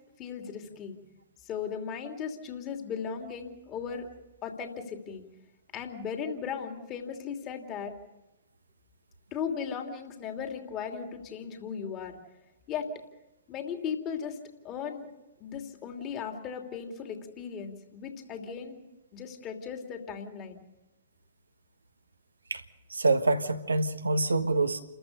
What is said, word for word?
feels risky. So the mind just chooses belonging over authenticity. And Berin Brown famously said that true belongings never require you to change who you are. Yet, many people just earn this only after a painful experience, which again just stretches the timeline. Self acceptance also grows